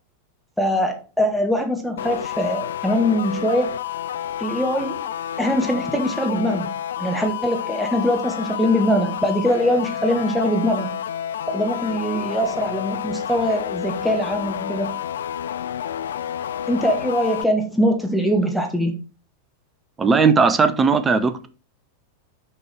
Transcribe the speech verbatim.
فالواحد مثلا خايف كمان من شويه الاي اي احنا مش هنحتاج نشتغل بدماغنا. يعني الحل لك احنا دلوقتي مثلا شغالين بدماغنا، بعد كده الاي اي مش هيخلينا نشتغل بدماغنا، فده ممكن يأثر على مستوى الذكاء العام وكده. انت ايه رايك يعني في نقطه العيوب بتاعته دي؟ والله انت اثرت نقطه يا دكتور.